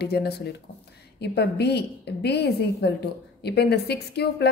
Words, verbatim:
integer சொல்லிருக்கோம். இப்போ b b is equal to இப்போ இந்த six q plus